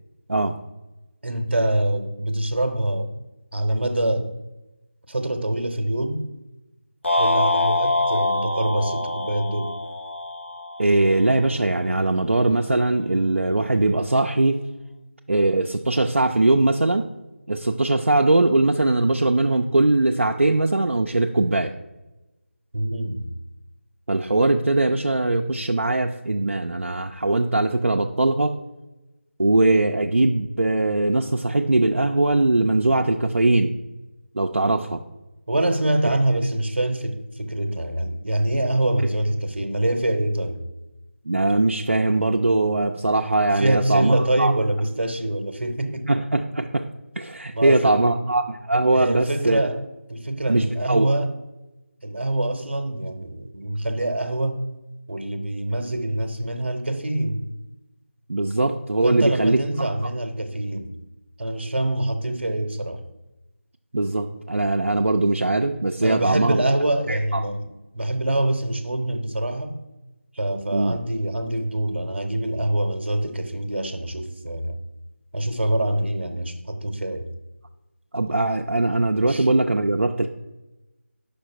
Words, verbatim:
اه. انت بتشربها على مدى فترة طويلة في اليوم، ولا على اوقات متقاربة الست كوبايات دول؟ إيه لا يا باشا، يعني على مدار مثلا ال- الواحد بيبقى صاحي إيه ستاشر ساعة في اليوم مثلا. ال ستاشر ساعة دول قول مثلا انا بشرب منهم كل ساعتين مثلا او شارب كوباية. مم. فالحوار ابتدى يا باشا يخش معايا في ادمان. انا حاولت على فكرة ابطلها، واجيب آه، ناس نصحتني بالقهوة المنزوعة الكافيين، لو تعرفها. هو انا سمعت عنها بس مش فاهم فك- فكرتها، يعني يعني ايه قهوة منزوعة الكافيين؟ مالية فيها ايه طيب؟ انا مش فاهم برضو بصراحة، يعني فيها هي طعمها بسلة طيب، ولا طعم. بيستاشيو، ولا فيه؟ ما هي طعمها اصل طعم القهوة هي بس. الفكرة الفكرة ان مش بتفوق. القهوة القهوة اصلا يعني مخليها قهوة، واللي بيمزج الناس منها الكافيين. بالظبط، هو اللي فانت لما بيخليك تنزع منها تصحى. الكافيين، انا مش فاهم هم حاطين فيها ايه بصراحة. بالظبط، انا انا انا برضو مش عارف، بس انا هي بحب طعمها بقول لك القهوة حكاية يعني خاصة. ب- بحب القهوة بس مش مدمن بصراحة. ف... مم. فعندي عندي فضول، انا هجيب القهوة منزوعة الكافيين دي عشان اشوف اشوف عبارة عن ايه، يعني اشوف حاطين فيها ايه. ابقى انا انا دلوقتي بقول لك انا جربت